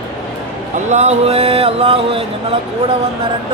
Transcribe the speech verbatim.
അല്ലാഹുവേ അല്ലാഹുവേ ഞങ്ങളെ കൂടെ വന്ന രണ്ട്